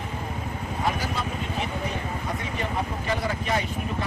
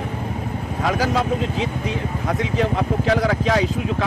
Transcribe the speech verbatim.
झारखंड में आप लोग जो जीत हासिल किया, आपको क्या लग रहा है, क्या इशू जो